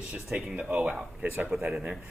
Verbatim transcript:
It's just taking the O out. Okay, so I put that in there.